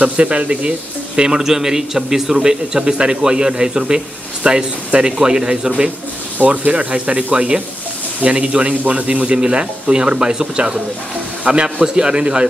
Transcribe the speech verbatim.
सबसे पहले देखिए पेमेंट जो है मेरी छब्बीस सौ रुपये छब्बीस तारीख को आई है ढाई सौ रुपये, सताईस तारीख को आई है ढाई सौ रुपये और फिर अट्ठाईस तारीख को आई है, यानी कि ज्वाइनिंग बोनस भी मुझे मिला है, तो यहाँ पर बाईस सौ पचास रुपये। अब मैं आपको इसकी अर्निंग दिखा देता हूँ।